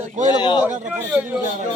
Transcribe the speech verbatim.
கோயில